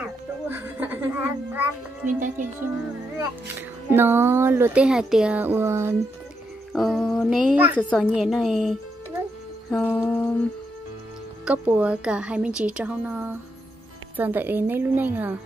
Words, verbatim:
minta tisu nó lúa tê hai tiề ờ nấy sờ sờ nhẹ này có bùa cả hai mươi chín cho nó dần tại nấy lúc này à